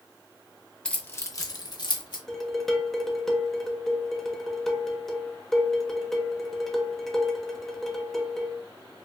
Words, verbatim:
(no speech)